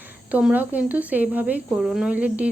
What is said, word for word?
তোমরাও কিন্তু সেইভাবেই করো, নইলে